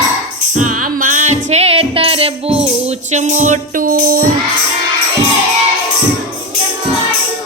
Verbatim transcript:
આમાં છે તરબૂચ મોટું